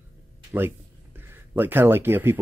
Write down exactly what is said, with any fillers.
like, like kind of like, you know, people